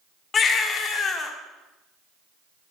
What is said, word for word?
(no speech)